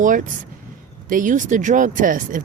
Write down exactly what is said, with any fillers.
They used to drug test. If